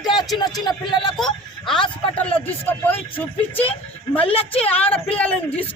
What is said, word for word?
చిన్న చిన్న పిల్లలకు హాస్పిటల్లో తీసుకుపోయి చూపించి మళ్ళీ ఆడపిల్లలను తీసుకు